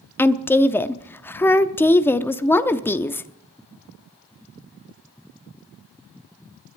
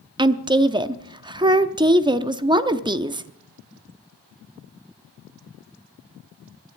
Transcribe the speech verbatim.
And David, her David, was one of these.